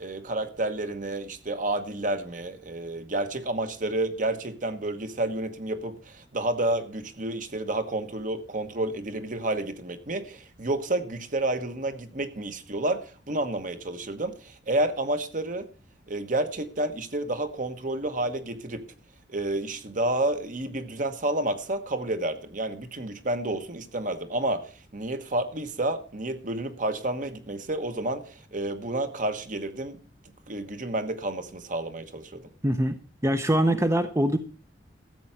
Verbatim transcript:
e, karakterlerini, işte adiller mi, e, gerçek amaçları gerçekten bölgesel yönetim yapıp daha da güçlü, işleri daha kontrol, kontrol edilebilir hale getirmek mi? Yoksa güçler ayrılığına gitmek mi istiyorlar? Bunu anlamaya çalışırdım. Eğer amaçları e, gerçekten işleri daha kontrollü hale getirip e, işte daha iyi bir düzen sağlamaksa kabul ederdim. Yani bütün güç bende olsun istemezdim. Ama niyet farklıysa, niyet bölünüp parçalanmaya gitmekse o zaman e, buna karşı gelirdim. E, gücün bende kalmasını sağlamaya çalışırdım. Hı hı. Ya şu ana kadar olduk